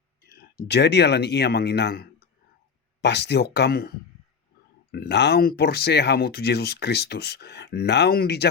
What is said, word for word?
Jadi alani ia manginang, pasti hok kamu. Naung porsehamu tu Jesus Kristus, naung di